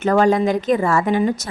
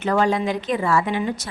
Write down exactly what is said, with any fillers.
ఇంట్లో వాళ్ళందరికీ రాధ నన్ను